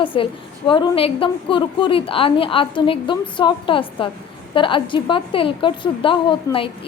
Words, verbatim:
असेल, वरून एकदम कुरकुरीत आणि आतून एकदम सॉफ्ट असतात, तर अजिबात तेलकटसुद्धा होत नाहीत.